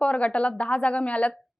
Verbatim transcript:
पवार गटाला दहा जागा मिळाल्यात